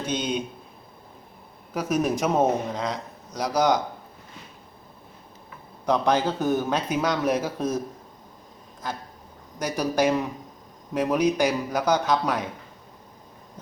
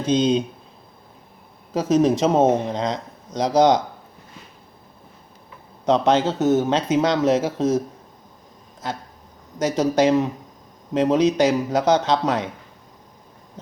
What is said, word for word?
นาทีก็คือหนึ่งชั่วโมงนะฮะแล้วก็ต่อไปก็คือแม็กซิมัมเลยก็คืออัดได้จนเต็มเมมโมรี่เต็มแล้วก็ทับใหม่